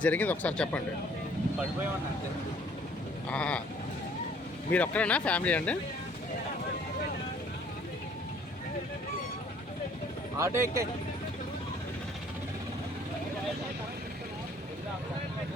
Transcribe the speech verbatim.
జరిగింది ఒకసారి చెప్పండి. మీరు ఒక్కరేనా ఫ్యామిలీ అండి? ఆటో ఎక్కే